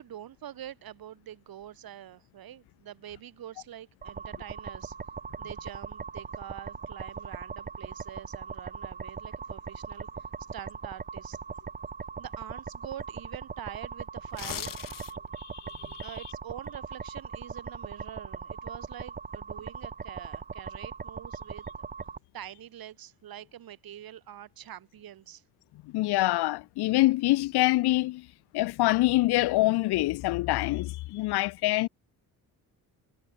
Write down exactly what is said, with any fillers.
Don't forget about the goats, uh, right? The baby goats like entertainers. They jump, they car, climb random places, and run away like a professional stunt artist. The aunt's goat, even tired with the fight, uh, its own reflection is in the mirror. It was like uh, doing a ca- carrot moves with tiny legs, like a material art champions. Yeah, even fish can be uh, funny in their own way sometimes. My friend